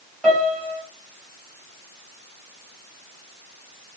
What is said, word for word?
(no speech)